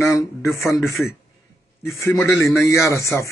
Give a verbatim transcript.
nan de fan de fe di fi modele nan yara saf